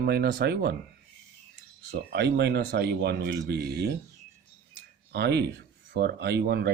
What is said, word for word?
minus I one. So I minus I one will be I, for I one